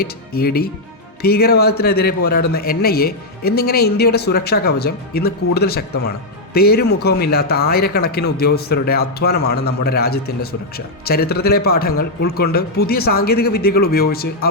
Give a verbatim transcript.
E D, ഭീകരവാദത്തിനെതിരെ പോരാടുന്ന N I A എന്നിങ്ങനെ ഇന്ത്യയുടെ സുരക്ഷാ കവചം ഇന്ന് കൂടുതൽ ശക്തമാണ്. പേരും മുഖവും ഇല്ലാത്ത ആയിരക്കണക്കിന് ഉദ്യോഗസ്ഥരുടെ അധ്വാനമാണ് നമ്മുടെ രാജ്യത്തിന്റെ സുരക്ഷ. ചരിത്രത്തിലെ പാഠങ്ങൾ ഉൾക്കൊണ്ട് പുതിയ സാങ്കേതിക വിദ്യകൾ ഉപയോഗിച്ച്